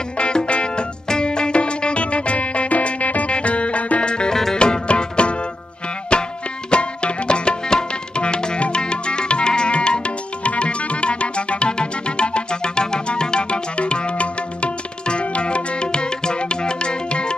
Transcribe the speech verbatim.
(no speech)